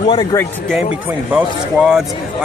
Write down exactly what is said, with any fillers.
What a great game between both squads.